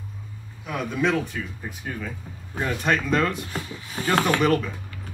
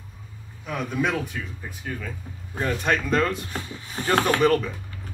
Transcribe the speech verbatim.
uh, the middle two, excuse me. We're going to tighten those just a little bit.